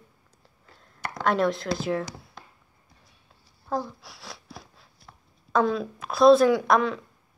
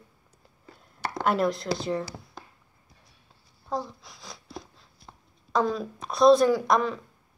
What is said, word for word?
I know it's towards your. Oh. I'm closing. I'm.